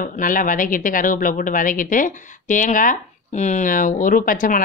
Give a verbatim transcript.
நல்லா வதக்கிட்டு கருவேப்பிலை போட்டு வதக்கிட்டு தேங்காய் ஒரு பச்சை மிளகாய்